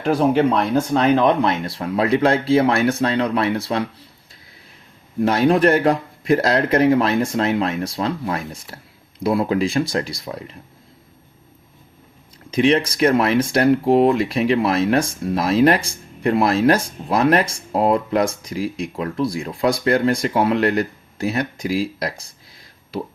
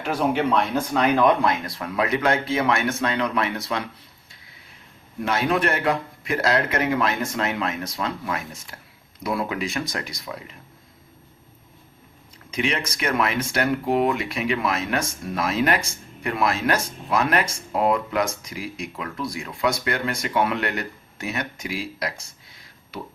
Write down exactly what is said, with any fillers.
Factors होंगे minus nine और minus one, multiply किया माइनस नाइन और माइनस वन, नाइन हो जाएगा, फिर ऐड करेंगे minus nine minus one minus ten, दोनों कंडीशन सेटिस्फाइड है। Three x square minus ten को लिखेंगे माइनस नाइन एक्स, फिर माइनस वन एक्स और plus three equal to zero. First pair में से कॉमन ले लेते हैं थ्री एक्स, तो